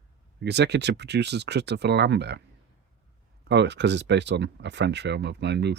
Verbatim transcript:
Executive producers Christopher Lambert. Oh, it's because it's based on a French film of Mine Move.